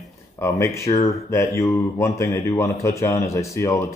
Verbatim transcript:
Uh, make sure that you, one thing I do want to touch on is I see all the